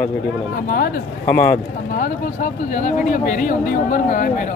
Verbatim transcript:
video बनाना हमाद हमाद हमाद को सब तो ज्यादा वीडियो मेरी होंदी उमर ना है मेरा